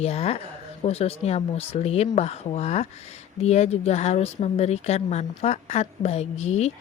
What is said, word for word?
ya, khususnya muslim, bahwa dia juga harus memberikan manfaat bagi